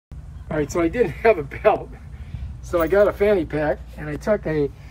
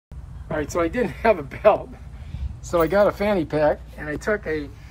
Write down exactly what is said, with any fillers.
All right, so I didn't have a belt. So I got a fanny pack and I took a